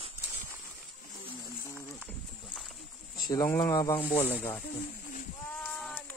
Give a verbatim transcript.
Silong lang abang bola gat.